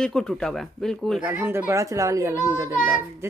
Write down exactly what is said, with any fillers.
बिल्कुल टूटा हुआ है, बिल्कुल। अल्हम्दुलिल्लाह बड़ा चला लिया अल्हम्दुलिल्लाह।